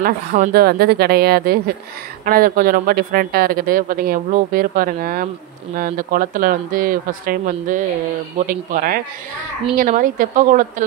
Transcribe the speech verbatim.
ஆனால் நான் வந்து வந்தது கிடையாது. ஆனால் அது கொஞ்சம் ரொம்ப டிஃப்ரெண்ட்டாக இருக்குது. பார்த்திங்க எவ்வளோ பேர் பாருங்கள். நான் இந்த குளத்துல வந்து ஃபஸ்ட் டைம் வந்து போட்டிங் போகிறேன். நீங்கள் இந்த மாதிரி தெப்ப குளத்தில்